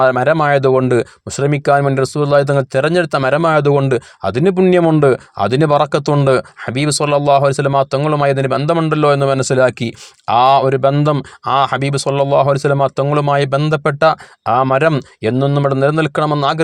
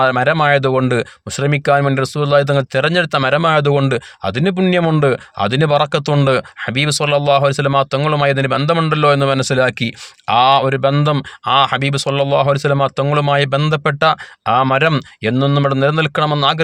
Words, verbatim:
മരമായതുകൊണ്ട്, വിശ്രമിക്കാൻ വേണ്ടി റസൂലുള്ളാഹി തങ്ങൾ തിരഞ്ഞെടുത്ത മരമായതുകൊണ്ട് അതിന് പുണ്യമുണ്ട്, അതിന് ബറക്കത്തുണ്ട്. ഹബീബ് സ്വല്ലല്ലാഹു അലൈഹി വസല്ലമ തങ്ങളുമായി അതിന് ബന്ധമുണ്ടല്ലോ എന്ന് മനസ്സിലാക്കി ആ ഒരു ബന്ധം, ആ ഹബീബ് സ്വല്ലല്ലാഹു അലൈഹി വസല്ലമ തങ്ങളുമായി ബന്ധപ്പെട്ട ആ മരം എന്നും ഇവിടെ നിലനിൽക്കണമെന്ന് ആഗ്രഹിച്ചു.